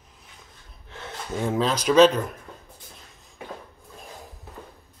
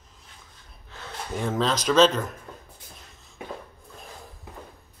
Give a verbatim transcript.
And master bedroom.